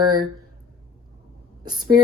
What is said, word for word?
spirit